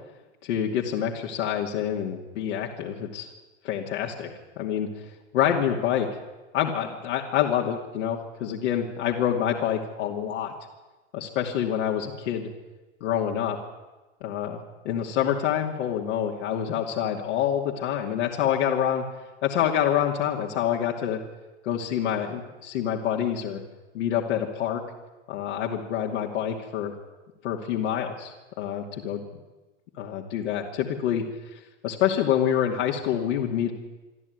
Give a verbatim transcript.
to get some exercise in and be active. It's fantastic. I mean, riding your bike, I I I I love it, you know, because again, I rode my bike a lot, especially when I was a kid growing up. Uh, in the summertime, holy moly, I was outside all the time, and that's how I got around that's how I got around town. That's how I got to go see my see my buddies or meet up at a park. Uh, I would ride my bike for for a few miles, uh, to go, uh, do that. Typically, especially when we were in high school, we would meet